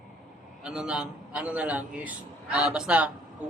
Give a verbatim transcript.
ano lang, ano na lang is, uh, basta